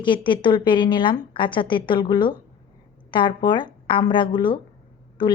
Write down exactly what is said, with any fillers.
থেকে তেঁতুল পেরে নিলাম, কাঁচা তেঁতুলগুলো। তারপর আমড়াগুলো তুলে